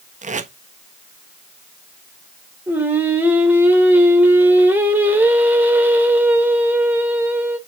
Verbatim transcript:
(no speech)